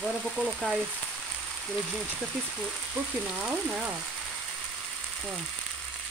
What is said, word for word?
Agora eu vou colocar esse ingrediente que eu fiz por, por final, né, ó. Ó.